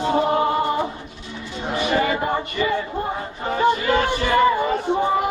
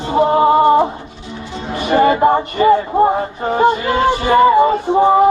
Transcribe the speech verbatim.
Trzeba ciepła, to życie osło.